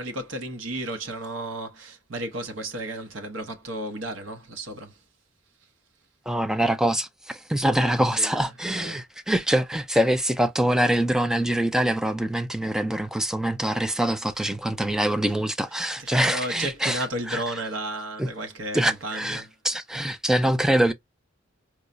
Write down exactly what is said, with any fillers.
elicotteri in giro, c'erano varie cose, può essere che non ti avrebbero fatto guidare, no? Là sopra. No, non era cosa. Non era Ok. cosa. Cioè, se avessi fatto volare il drone al Giro d'Italia, probabilmente mi avrebbero in questo momento arrestato e fatto cinquantamila euro di multa. E ci Cioè, avrebbero cettinato il drone da, da qualche campagna. cioè, non credo che